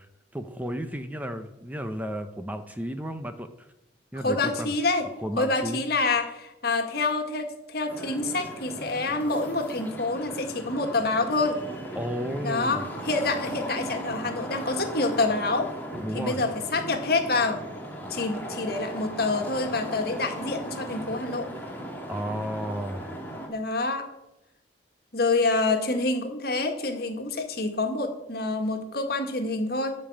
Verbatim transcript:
Phục hồi cái gì, như là như là, là của báo chí đúng không bà Tuệ? Như là Khối về báo cơ quan chí đấy, khối khối báo báo chí. chí là à, theo theo theo chính sách thì sẽ mỗi một thành phố là sẽ chỉ có một tờ báo thôi. Ồ. Đó, hiện tại hiện tại ở Hà Nội đang có rất nhiều tờ báo, Đúng thì rồi. bây giờ phải sát nhập hết vào, chỉ chỉ để lại một tờ thôi, và tờ đấy đại diện cho thành phố Hà Nội. Ồ. Đó. Rồi uh, truyền hình cũng thế, truyền hình cũng sẽ chỉ có một uh, một cơ quan truyền hình thôi.